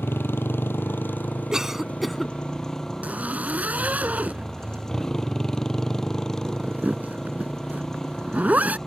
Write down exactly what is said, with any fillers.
(no speech)